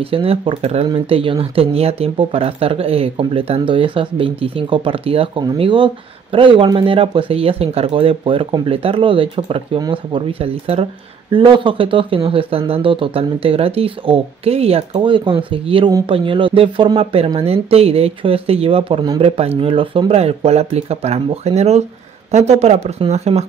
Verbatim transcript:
misiones porque realmente yo no tenía tiempo para estar eh, completando esas veinticinco partidas con amigos, pero de igual manera pues ella se encargó de poder completarlo. De hecho por aquí vamos a poder visualizar los objetos que nos están dando totalmente gratis. Ok, acabo de conseguir un pañuelo de forma permanente y de hecho este lleva por nombre pañuelo sombra, el cual aplica para ambos géneros, tanto para personaje masculino